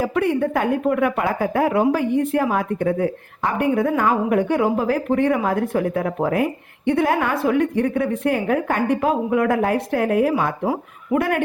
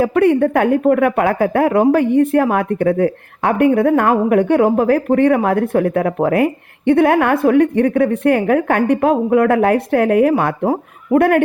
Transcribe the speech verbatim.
எப்படி இந்த தள்ளி போடுற பழக்கத்தை ரொம்ப ஈஸியாக மாற்றிக்கிறது அப்படிங்கிறத நான் உங்களுக்கு ரொம்பவே புரிகிற மாதிரி சொல்லித்தர போகிறேன். இதில் நான் சொல்லி இருக்கிற விஷயங்கள் கண்டிப்பாக உங்களோட லைஃப் ஸ்டைலையே மாற்றும். உடனடி